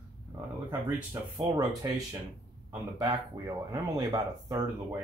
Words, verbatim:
Uh, look, I've reached a full rotation on the back wheel, and I'm only about a third of the way